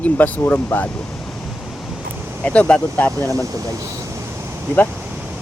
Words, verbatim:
yung basurang bago. Ito, bagong tapon na naman to guys. Di ba?